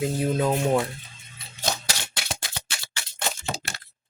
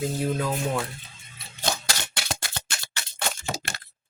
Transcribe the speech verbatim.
then you know more.